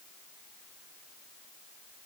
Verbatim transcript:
(no speech)